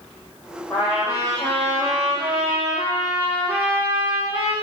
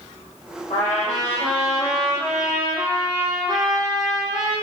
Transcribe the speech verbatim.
(no speech)